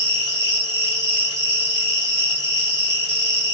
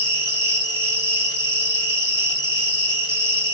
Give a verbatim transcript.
(no speech)